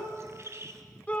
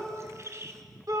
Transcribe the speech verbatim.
(no speech)